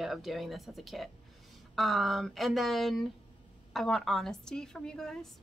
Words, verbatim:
of doing this as a kit. Um, and then I want honesty from you guys.